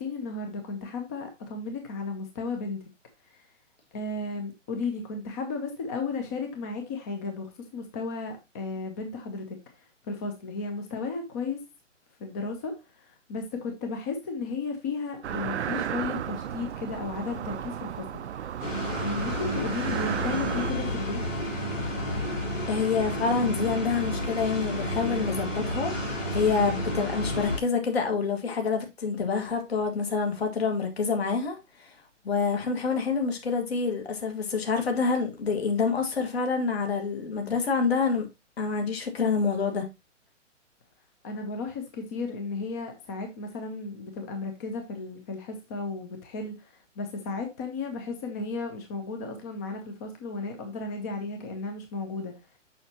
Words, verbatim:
فين النهارده كنت حابة أطمنِك على مستوى بنتِك. آمم قولي لي كنت حابة بس الأول أشارك معاكِ حاجة بخصوص مستوى آآ بنت حضرتِك في الفصل، هي مستواها كويس في الدراسة، بس كنت باحس إن هي فيها يعني في شوية تشتيت كده أو عدم تركيز في الفصل، يعني ممكن تقولي لي هي بتعمل إيه كده في البيت؟ هي فعلًا دي عندها مشكلة يعني وبنحاول نضبّطها، هي بتبقى مش مركّزة كده أو لو في حاجة لفتت انتباهها بتقعد مثلًا فترة مركّزة معاها، وإحنا بنحاول نحل المشكلة دي للأسف، بس مش عارفة ده هل د ده مأثّر فعلًا على المدرسة عندها، أنا أنا ما عنديش فكرة عن الموضوع ده. أنا بالاحظ كتير إن هي ساعات مثلًا بتبقى مركّزة في ال في الحصة وبتحل، بس ساعات تانية باحس إن هي مش موجودة أصلًا معانا في الفصل وأنا أفضل أنادي عليها كأنها مش موجودة.